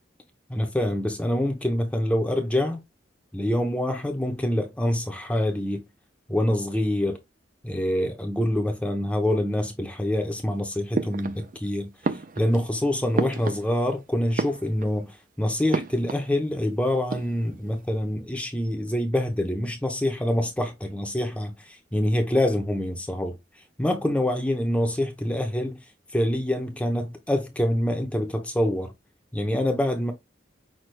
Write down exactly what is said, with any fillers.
أنا فاهم، بس أنا ممكن مثلا لو أرجع ليوم واحد، ممكن لا أنصح حالي وأنا صغير. إيه، أقول له مثلا هذول الناس بالحياة اسمع نصيحتهم من بكير. لأنه خصوصا وإحنا صغار كنا نشوف إنه نصيحة الأهل عبارة عن مثلا إشي زي بهدلة، مش نصيحة لمصلحتك، نصيحة يعني هيك لازم هم ينصحوك. ما كنا واعيين إنه نصيحة الأهل فعليا كانت أذكى من ما أنت بتتصور. يعني أنا بعد ما